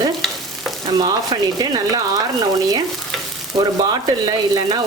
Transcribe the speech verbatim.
நம்ம ஆஃப் பண்ணிவிட்டு நல்லா ஆறின உடனே ஒரு பாட்டிலில் இல்லைன்னா